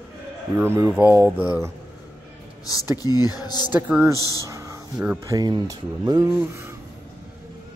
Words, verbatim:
We remove all the sticky stickers. They're a pain to remove.